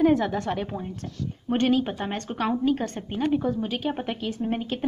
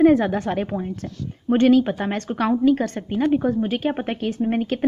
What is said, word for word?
इतने ज़्यादा सारे पॉइंट्स हैं, मुझे नहीं पता, मैं इसको काउंट नहीं कर सकती ना, बिकॉज मुझे क्या पता कि इसमें मैंने कितने